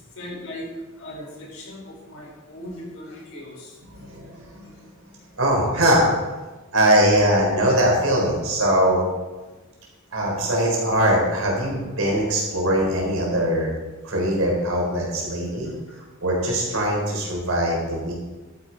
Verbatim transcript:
felt like a reflection of my own internal chaos. Oh, huh. I uh, know that feeling. So, uh, besides art, have you been exploring any other creative outlets lately, or just trying to survive the week?